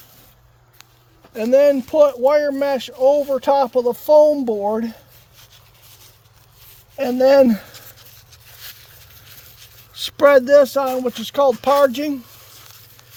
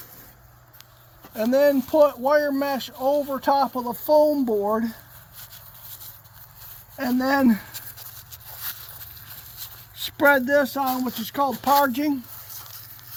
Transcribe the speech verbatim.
And then put wire mesh over top of the foam board. And then spread this on, which is called parging.